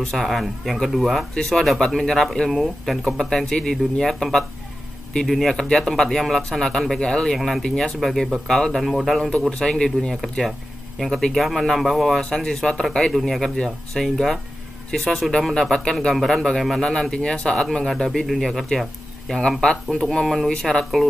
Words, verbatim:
perusahaan. Yang kedua, siswa dapat menyerap ilmu dan kompetensi di dunia tempat di dunia kerja tempat ia melaksanakan P K L yang nantinya sebagai bekal dan modal untuk bersaing di dunia kerja. Yang ketiga, menambah wawasan siswa terkait dunia kerja, sehingga siswa sudah mendapatkan gambaran bagaimana nantinya saat menghadapi dunia kerja. Yang keempat, untuk memenuhi syarat kelulusan